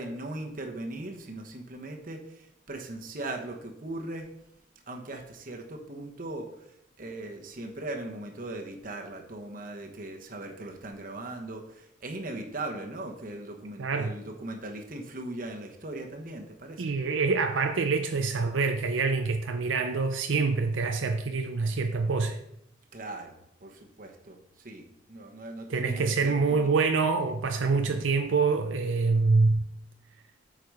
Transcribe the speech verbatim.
no intervenir, sino simplemente presenciar lo que ocurre, aunque hasta cierto punto eh, siempre en el momento de editar la toma, de que saber que lo están grabando, es inevitable, ¿no? Que el, documental, claro. el documentalista influya en la historia también, ¿te parece? Y eh, aparte el hecho de saber que hay alguien que está mirando siempre te hace adquirir una cierta pose. Claro, por supuesto, sí. No, no, no Tenés que ser muy bueno o pasar mucho tiempo eh,